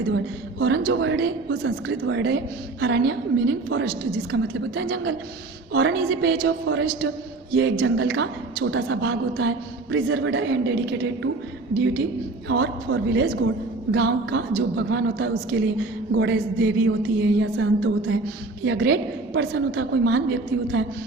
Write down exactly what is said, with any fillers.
Word Orang जो word है वो संस्कृत वर्ड है अरण्य मीनिंग फॉरेस्ट, जिसका मतलब होता है जंगल। Auñón is a page of forest, ये एक जंगल का छोटा सा भाग होता है। Preserved and dedicated to duty और फॉर विलेज गॉड, गांव का जो भगवान होता है उसके लिए गॉडेस देवी होती है या संत होता है या ग्रेट पर्सन होता है, कोई महान व्यक्ति होता है।